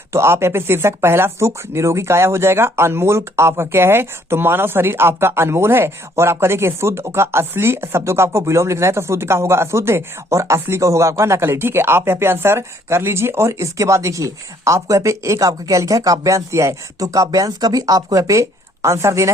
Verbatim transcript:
तो आप यहाँ पे शीर्षक पहला सुख निरोगी काया हो जाएगा। अनमोल आपका क्या है, तो मानव शरीर आपका अनमोल है। और आपका देखिए शुद्ध का असली शब्दों का आपको विलोम लिखना है, तो शुद्ध का होगा अशुद्ध और असली का होगा आपका नकली। ठीक है, आप यहाँ पे आंसर कर लीजिए। और इसके बाद देखिए आपको यहाँ पे एक आपका क्या लिखा है, काव्यांश दिया है, तो काव्यांश का भी आपको यहाँ पे आंसर देना है।